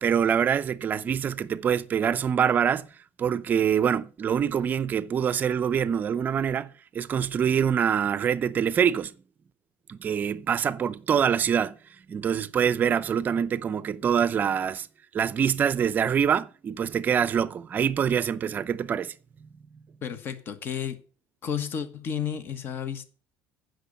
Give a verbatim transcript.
pero la verdad es de que las vistas que te puedes pegar son bárbaras porque, bueno, lo único bien que pudo hacer el gobierno de alguna manera es construir una red de teleféricos que pasa por toda la ciudad. Entonces puedes ver absolutamente como que todas las, las vistas desde arriba y pues te quedas loco. Ahí podrías empezar, ¿qué te parece? Perfecto. ¿Qué costo tiene esa vista?